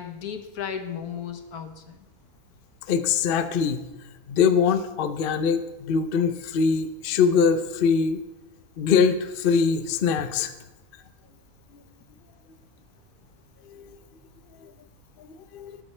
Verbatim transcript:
deep fried momos outside. Exactly. They want organic, gluten free, sugar free, guilt free snacks.